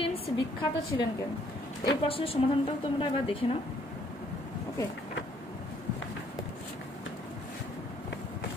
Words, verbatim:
Prince বিখ্যাত ছিলেন কেন? এই প্রশ্নের সমাধানটাও তোমরা এবার দেখে নাও। ওকে,